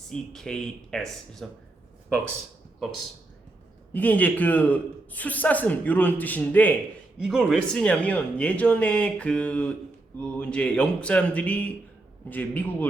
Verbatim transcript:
C K S 그래서 box, box. 이게 이제 그 숫사슴 이런 뜻인데 이걸 왜 쓰냐면 예전에 그 어, 이제 영국 사람들이 이제 미국을